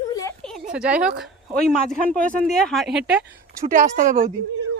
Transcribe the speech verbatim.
তো যাই হোক ওই মাঝখান পজিশন দিয়ে হেঁটে ছুটে আসতে হবে বৌদি।